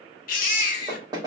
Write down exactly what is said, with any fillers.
Shh